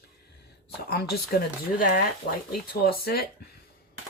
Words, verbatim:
So I'm just going to do that, lightly toss it.